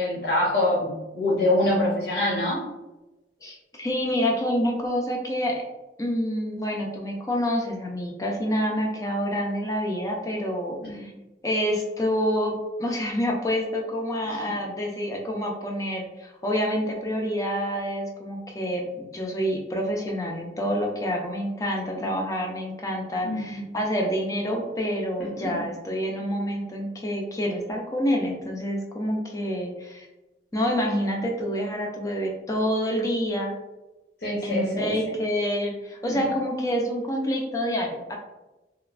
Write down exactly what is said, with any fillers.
el trabajo u- de uno profesional, ¿no? Sí, mira que hay una cosa que, mm, bueno, tú me conoces, a mí casi nada me ha quedado grande en la vida, pero esto, o sea, me ha puesto como a, a decir, como a poner, obviamente, prioridades, como que yo soy profesional en todo lo que hago, me encanta trabajar, me encanta Ujú. hacer dinero, pero ya estoy en un momento en que quiero estar con él, entonces como que, no, imagínate tú dejar a tu bebé todo el día Sí, en sí, un sí, sí. daycare, o sea, como que es un conflicto diario.